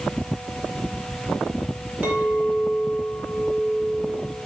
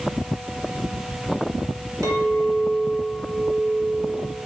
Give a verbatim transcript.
(no speech)